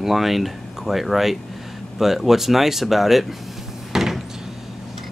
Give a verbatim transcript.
lined quite right. But what's nice about it